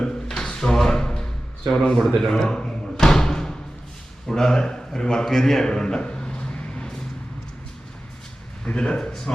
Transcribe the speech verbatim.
Store store room കൊടുത്തിട്ടുണ്ട്. കൂടാതെ ഒരു വർക്ക് ഏരിയ ഇവിടെ ഉണ്ട്. ഇതിൽ